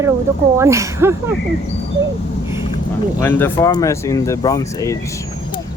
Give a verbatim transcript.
รู้ทุกคน When the farmers in the Bronze Age